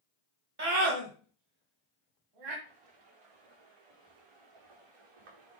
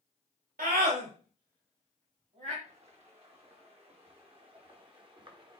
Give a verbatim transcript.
(no speech)